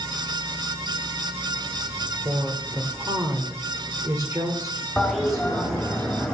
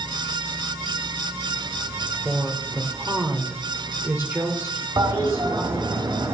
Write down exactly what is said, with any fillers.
Or the pond is just too small.